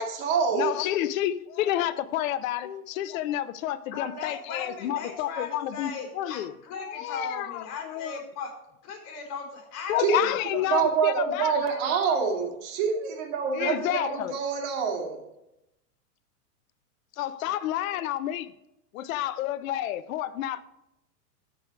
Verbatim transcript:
told. No, she didn't. She, she didn't have to pray about it. She should have never trusted them fake ass motherfuckers want to be free. Cookie told me. I said, fuck, Cookie didn't know. I didn't know what was going on. She didn't even know what exactly. was going on. So stop lying on me with y'all ugly ass horse mouth.